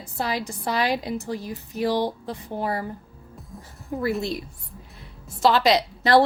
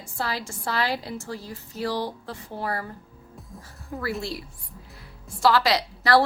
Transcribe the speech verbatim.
side to side until you feel the form release. Stop it. Now